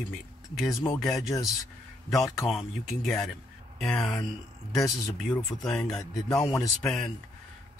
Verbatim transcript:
gizmo gadgets dot com. You can get him, and this is a beautiful thing. I did not want to spend